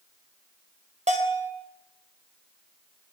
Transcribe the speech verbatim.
(no speech)